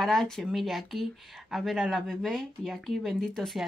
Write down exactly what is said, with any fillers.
Arache, mire aquí, a ver a la bebé, y aquí bendito sea